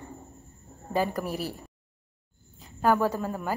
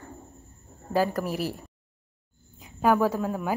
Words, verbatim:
dan kemiri. Nah, buat teman-teman